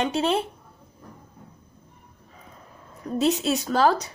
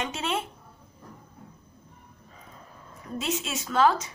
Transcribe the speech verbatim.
Antennae. This is mouth.